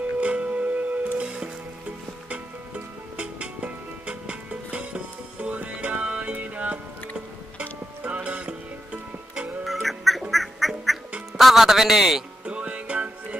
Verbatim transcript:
Apa tapi ini?